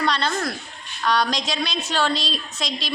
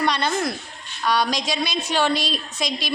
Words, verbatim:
మనం మెజర్మెంట్స్లోని సెంటీమీటర్